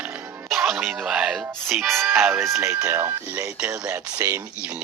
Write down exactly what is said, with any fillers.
Meanwhile, six hours later, later that same evening.